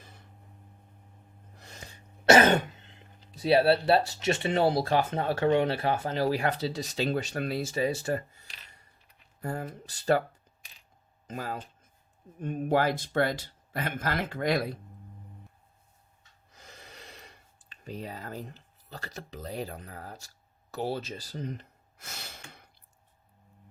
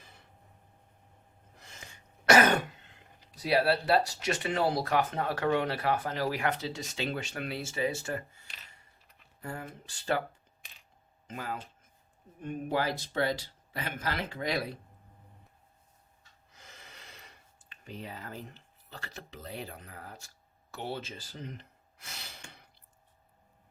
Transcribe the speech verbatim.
So yeah, that that's just a normal cough, not a corona cough. I know we have to distinguish them these days to um, stop, well, widespread um, panic, really. But yeah, I mean, look at the blade on that. That's gorgeous. And